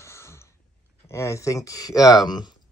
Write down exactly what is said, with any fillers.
And I think um,